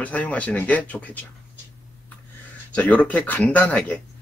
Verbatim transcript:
사용하시는 게 좋겠죠. 자, 이렇게 간단하게